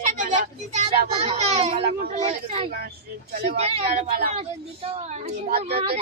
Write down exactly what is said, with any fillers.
শ্রাবণ মাসে চলে